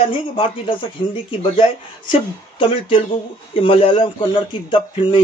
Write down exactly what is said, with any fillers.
नहीं कि भारतीय दर्शक हिंदी की बजाय सिर्फ तमिल, तेलुगु, मलयालम, कन्नड़ की डब फिल्में